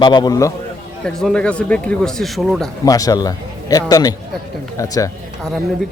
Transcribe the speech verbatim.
বাবা বললো একজনের কাছে বিক্রি করছি ষোলোটা। মাশাআল্লাহ, একটা নেই? একটা। আচ্ছা। আর আপনি